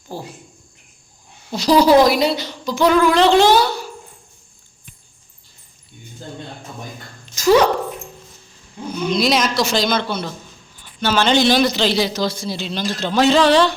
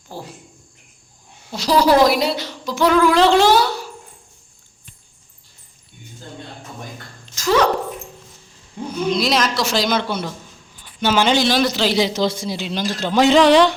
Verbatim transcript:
오, 오, ini papa rula kalau. ನೀನೇ ಹಾಕೋ fry ಮಾಡ್ಕೊಂಡು ನಮ್ಮ ಮನೇಲಿ ಇನ್ನೊಂದು ಹತ್ರ ಇದೆ ತೋರಿಸ್ತೀನಿ ರೀ ಇನ್ನೊಂದು ಹತ್ರ ಅಮ್ಮ ಇರೋ